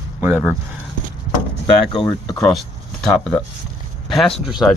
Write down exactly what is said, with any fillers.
whatever. Back over across the top of the passenger side